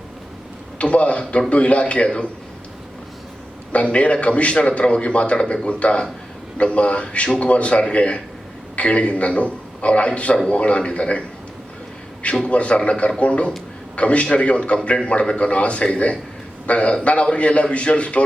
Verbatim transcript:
ತುಂಬ ದೊಡ್ಡ ಇಲಾಖೆ ಅದು. ನಾನು ನೇರ ಕಮಿಷನರ್ ಹತ್ರ ಹೋಗಿ ಮಾತಾಡಬೇಕು ಅಂತ ನಮ್ಮ ಶಿವಕುಮಾರ್ ಸರ್ಗೆ ಕೇಳಿದ್ದೀನಿ ನಾನು. ಅವ್ರು ಆಯಿತು ಸರ್ ಹೋಗೋಣ ಅಂದಿದ್ದಾರೆ. ಶಿವಕುಮಾರ್ ಸರ್ನ ಕರ್ಕೊಂಡು ಕಮಿಷನರ್ಗೆ ಒಂದು ಕಂಪ್ಲೇಂಟ್ ಮಾಡಬೇಕು ಅನ್ನೋ ಆಸೆ ಇದೆ. ನಾನು ಅವರಿಗೆ ಎಲ್ಲ ವಿಜುವಲ್ಸ್